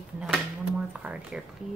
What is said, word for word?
No, one more card here, please.